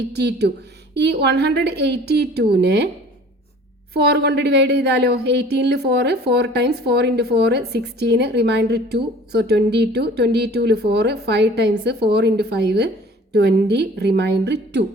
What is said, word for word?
Eighty to. ഈ one hundred eighty ടുവിനെ four കൊണ്ട് divide ചെയ്താലോ? എയ്റ്റീനിൽ four, four times four into four sixteen, reminder two, so twenty two. Twenty ടുവിൽ four, five times four into five twenty, reminder two.